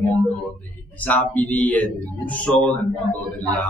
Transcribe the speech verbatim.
mondo dei disabili e del lusso, nel mondo della